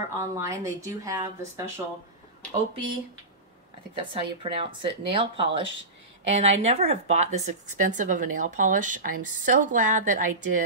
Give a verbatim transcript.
Online, they do have the special Opie, I think that's how you pronounce it, nail polish. And I never have bought this expensive of a nail polish. I'm so glad that I did.